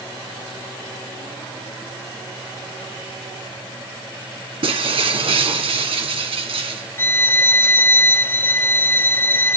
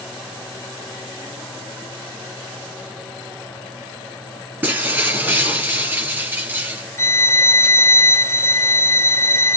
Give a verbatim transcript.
(no speech)